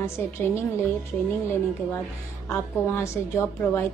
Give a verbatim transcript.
यहाँ से ट्रेनिंग ले ट्रेनिंग लेने के बाद आपको वहाँ से जॉब प्रोवाइड